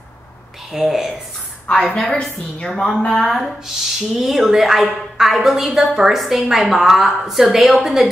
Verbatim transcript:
pissed. I've never seen your mom mad. She lit, I, I believe the first thing my mom, so they opened the